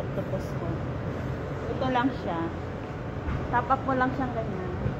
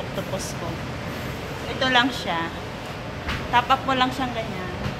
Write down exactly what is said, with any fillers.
Octopus ko. Ito lang siya. Tap up mo lang siyang ganyan.